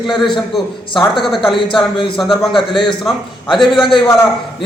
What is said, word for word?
డిక్లరేషన్కు సార్థకత కలిగించాలని మేము ఈ సందర్భంగా తెలియజేస్తున్నాం. అదేవిధంగా ఇవాళ